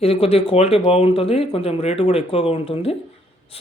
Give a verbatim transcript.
ఇది కొద్దిగా క్వాలిటీ బాగుంటుంది, కొంచెం రేటు కూడా ఎక్కువగా ఉంటుంది.